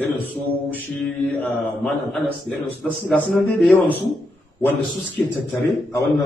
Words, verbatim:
irin su shi Malam Anas da irin su ga sunan dai da yawan su wanda su suke tattare a wannan